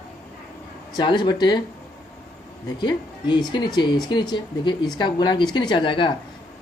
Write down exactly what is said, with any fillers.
चालीस बटे देखिए ये इसके नीचे इसके नीचे देखिए इसका गुणांक इसके नीचे आ जाएगा,